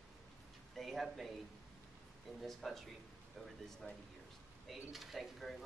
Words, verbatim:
they have made in this country over this ninety years. Adi, thank you very much.